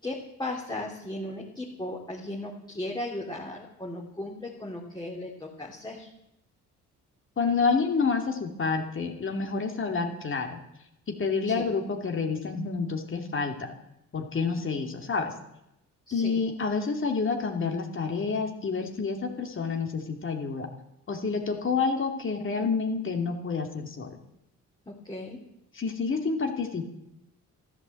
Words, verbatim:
¿Qué pasa si en un equipo alguien no quiere ayudar o no cumple con lo que le toca hacer? Cuando alguien no hace su parte, lo mejor es hablar claro y pedirle al Sí, grupo que revisen juntos qué falta, por qué no se hizo, ¿sabes? Y sí, a veces ayuda a cambiar las tareas y ver si esa persona necesita ayuda o si le tocó algo que realmente no puede hacer sola. ok. Si sigues sin participar,